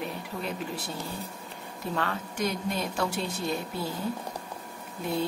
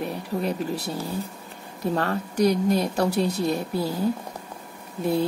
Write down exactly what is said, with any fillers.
ထိုးခဲ့ပြီလို့ရှိရင်ဒီမှာone two threeချိန်ရှိတယ်ပြီးရင်four